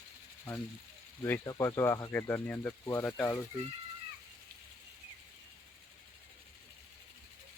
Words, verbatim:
અને જોઈ શકો છો આખા ખેતરની અંદર ફુવારા ચાલુ છે।